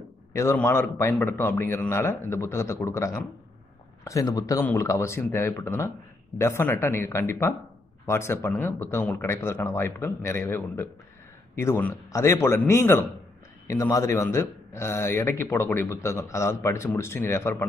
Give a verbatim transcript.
ஏதோ ஒரு மாணவருக்கு பயன்படட்டும் அப்படிங்கிறதுனால இந்த புத்தகத்தை கொடுக்குறாங்க. ஸோ இந்த புத்தகம் உங்களுக்கு அவசியம் தேவைப்பட்டதுன்னா டெஃபினட்டாக நீங்கள் கண்டிப்பாக வாட்ஸ்அப் பண்ணுங்கள். புத்தகம் உங்களுக்கு கிடைப்பதற்கான வாய்ப்புகள் நிறையவே உண்டு. இது ஒன்று. அதே போல் நீங்களும் இந்த மாதிரி வந்து எடைக்கு போடக்கூடிய புத்தகம், அதாவது படித்து முடிச்சுட்டு நீ ரெஃபர் பண்ண